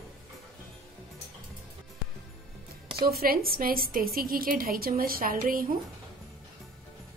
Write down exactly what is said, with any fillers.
So friends, मैं इस देसी घी के ढाई चम्मच डाल रही हूँ।